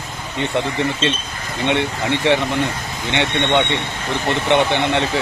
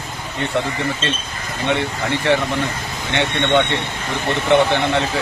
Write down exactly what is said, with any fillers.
ഈ സദുദ്യമത്തിൽ നിങ്ങൾ അണിചേരണമെന്ന് വിനയത്തിന്റെ ഭാഷയിൽ ഒരു പൊതുപ്രവർത്തകൻ എന്ന നിലയ്ക്ക്